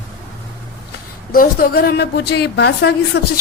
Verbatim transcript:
दोस्तों अगर हमें पूछे कि भाषा की सबसे